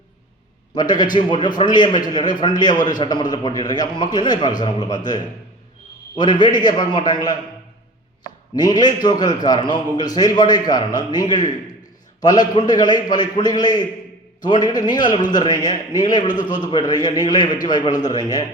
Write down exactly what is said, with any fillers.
மற்ற கட்சியும் போட்டு ஃப்ரெண்ட்லியாக மேட்சில் ஃப்ரெண்ட்லியாக ஒரு சட்டமன்றத்தை போட்டிடுறீங்க. அப்போ மக்கள் என்ன பார்க்க சார் உங்களை பார்த்து? ஒரு வேடிக்கையாக பார்க்க மாட்டாங்களா? நீங்களே தோக்கிறது காரணம், உங்கள் செயல்பாடே காரணம். நீங்கள் பல குண்டுகளை பல குழிகளை தோண்டிக்கிட்டு நீங்களே விழுந்துடுறீங்க, நீங்களே விழுந்து தோற்று போயிடுறீங்க, நீங்களே வெற்றி வாய்ப்பு விழுந்துடுறீங்க.